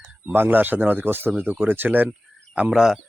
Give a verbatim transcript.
বাংলা স্বাধীনতাকে স্তম্ভিত করেছিলেন। আমরা